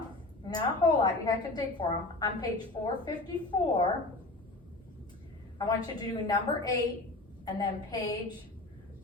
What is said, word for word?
Now, a whole lot, you have to dig for them. On page four fifty-four, I want you to do number eight, and then page